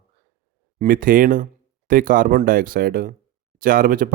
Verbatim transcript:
methane ਤੇ carbon dioxide ਚਾਰ ਵਿੱਚ